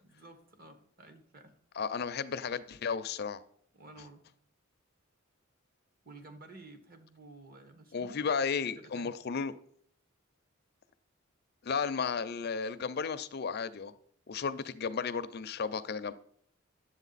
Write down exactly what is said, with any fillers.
بالظبط اه حقيقي فعلا. آه، انا بحب الحاجات دي قوي الصراحه. وانا برضه. والجمبري تحبه وفي مسلوق بقى ولا ايه ام تقليه؟ الخلول. لا الم... الجمبري مسلوق عادي اه، وشوربه الجمبري برضو نشربها كده جنب.